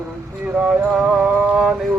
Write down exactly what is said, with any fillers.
Shiraya